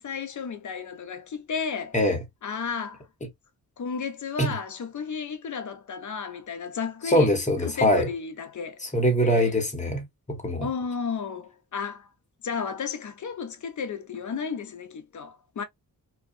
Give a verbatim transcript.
最初みたいなのが来て、えああ、え。今月は食費いくらだったな、みたいなざっくそうです、そうです。りカテはい。ゴリーだけそれぐらいでで、すね。僕おも。ー、あ、じゃあ私家計簿つけてるって言わないんですね、きっと。ま